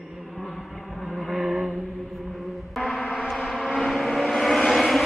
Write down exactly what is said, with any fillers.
(no speech)